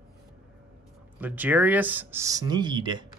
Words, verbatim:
L'Jarius Sneed.